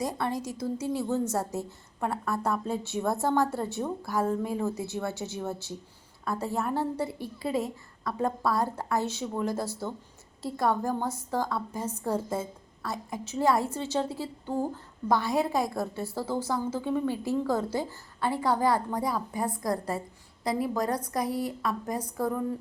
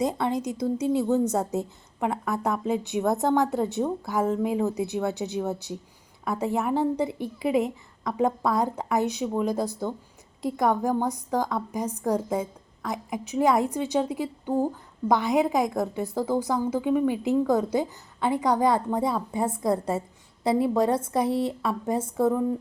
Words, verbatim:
बघते आणि तिथून ती निघून जाते. पण आता आपल्या जीवाचा मात्र जीव घालमेल होते, जीवाच्या जीवाची. आता यानंतर इकडे आपला पार्थ आईशी बोलत असतो की काव्य मस्त अभ्यास करतायत. आय ॲक्च्युली आईच विचारते की तू बाहेर काय करतोयस, तर तो सांगतो की मी मीटिंग करतो आहे आणि काव्य आतमध्ये अभ्यास करतायत. त्यांनी बरंच काही अभ्यास करून